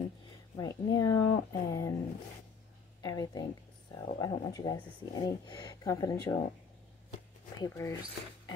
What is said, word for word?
right now and everything. So I don't want you guys to see any confidential papers